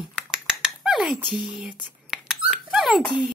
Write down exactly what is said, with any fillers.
Молодец. Молодец.